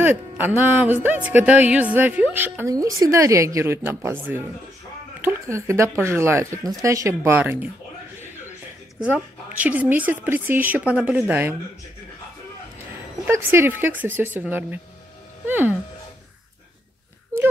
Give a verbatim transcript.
Она, вы знаете, когда ее зовешь, она не всегда реагирует на позывы. Только когда пожелает. Вот настоящая барыня. Сказал, через месяц прийти еще понаблюдаем. Вот так все рефлексы, все, все в норме. М-м.